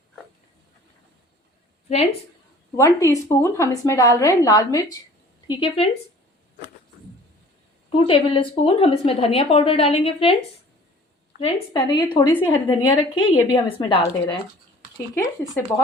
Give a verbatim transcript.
Friends one teaspoon हम इसमें डाल रहे हैं लाल मिर्च, ठीक है फ्रेंड्स। टू टेबल स्पून हम इसमें धनिया पाउडर डालेंगे फ्रेंड्स। फ्रेंड्स मैंने ये थोड़ी सी हरी धनिया रखी है, ये भी हम इसमें डाल दे रहे हैं, ठीक है। इससे बहुत